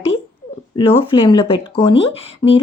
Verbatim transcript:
లో ఫ్లేమ్లో పెట్టుకొని మీరు